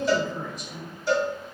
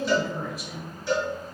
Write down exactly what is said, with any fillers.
encourage them.